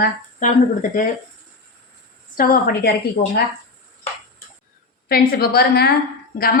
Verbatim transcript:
கலந்து கொடுத்துட்டு stove off பண்ணிவிட்டு இறக்கிக்கோங்க ஃப்ரெண்ட்ஸ். இப்போ பாருங்கள் கம